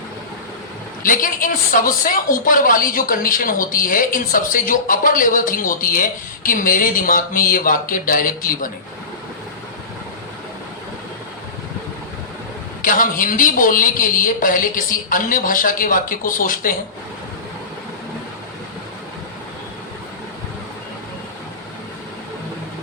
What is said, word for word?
लेकिन इन सबसे ऊपर वाली जो कंडीशन होती है, इन सबसे जो अपर लेवल थिंग होती है कि मेरे दिमाग में ये वाक्य डायरेक्टली बने। क्या हम हिंदी बोलने के लिए पहले किसी अन्य भाषा के वाक्य को सोचते हैं?